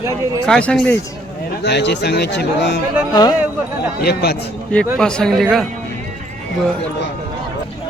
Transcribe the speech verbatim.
काय सांगले याचे सांगायचे बघा एक पाच एक पाच सांगले का बर